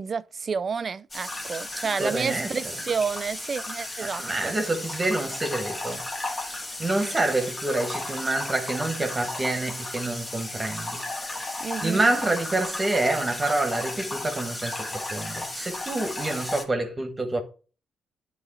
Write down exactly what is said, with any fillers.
Ecco, cioè la mia Assolutamente. espressione, sì, Beh, esatto. adesso ti svelo un segreto. Non serve che tu reciti un mantra che non ti appartiene e che non comprendi. Il Mh-mh. mantra di per sé è una parola ripetuta con un senso profondo. Se tu io non so quale culto tu